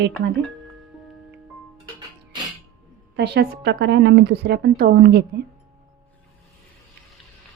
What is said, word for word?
प्लेटमध्ये. तशाच प्रकारे ना मी दुसऱ्या पण तळून घेते.